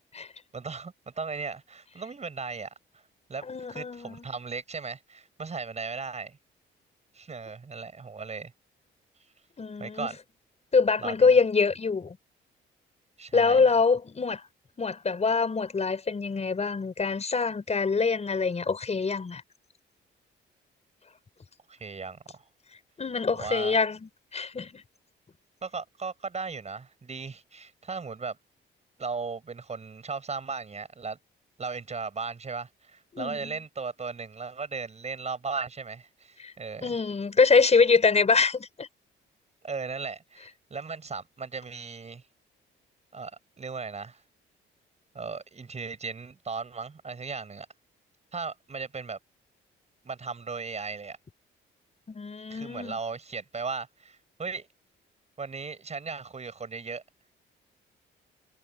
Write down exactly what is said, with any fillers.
มันต้องมันต้องไอเนี้ยมันต้องมีบันไดอ่ะแล้วเออเอคืออผมทำเล็กใช่ไหมมันใส่บันไดไม่ได้เออนั่นแหละผมก็เลยอืมไว้ก่อนคือบั๊กรอดูมันก็ยังเยอะอยู่ใช่แล้วแล้วหมวดหมวดแบบว่าหมวดไลฟ์เป็นยังไงบ้างการสร้างการเล่นอะไรเงี้ยโอเคยังอ่ะโอเคยังอ๋ออืมมันโอเคผมว่ายังก็ก็ก็ก็ได้อยู่นะดีถ้าสมมติแบบเราเป็นคนชอบสร้างบ้านอย่างเงี้ยแล้วเราเอนจอยบ้านใช่ปะเราอืมก็จะเล่นตัวตัวหนึ่งแล้วก็เดินเล่นรอบบ้านใช่ไหมเออ อืมก็ใช้ชีวิตอยู่แต่ในบ้าน เออนั่นแหละแล้วมันสับมันจะมีเอ่อเรียกว่าอะไรนะเอ่อ intelligent thought มั้งอะไรสักอย่างหนึ่งอะถ้ามันจะเป็นแบบมันทำโดย เอ ไอ เลยอะอืคือเหมือนเรามเขียนไปว่าเฮ้ยวันนี้ฉันอยากคุยกับคนเยอะ